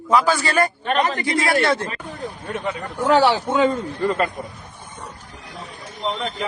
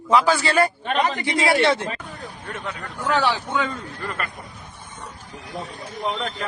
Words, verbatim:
वापस गेले किती घेतले होते? पूर्ण पूर्ण व्हिडिओ काढ.